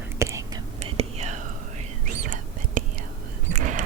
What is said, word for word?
vlogging videos, videos.